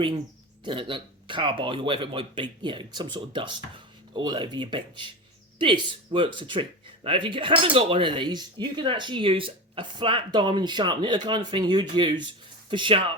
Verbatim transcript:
green you know, like carbide or whatever it might be, you know, some sort of dust all over your bench. This works a treat. Now, if you haven't got one of these, you can actually use a flat diamond sharpener, the kind of thing you'd use for sharp,